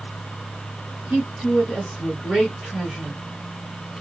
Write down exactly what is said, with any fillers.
Keep to it as to a great treasure.